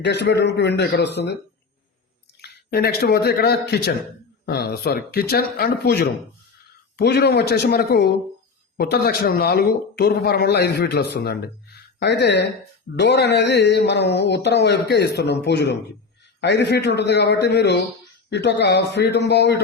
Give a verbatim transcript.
Guest బెడ్రూమ్కి window ఇక్కడ వస్తుంది. నెక్స్ట్ పోతే ఇక్కడ kitchen sorry kitchen and puja room. Puja room వచ్చేసి మనకు ఉత్తర దక్షిణం నాలుగు, తూర్పు పరమడలో ఐదు ఫీట్లు వస్తుందండి. అయితే డోర్ అనేది మనం ఉత్తరం వైపుకే ఇస్తున్నాం పూజ రూమ్కి. ఐదు ఫీట్లు ఉంటుంది కాబట్టి మీరు ఇటు ఒక ఫీట్ బావు ఇటు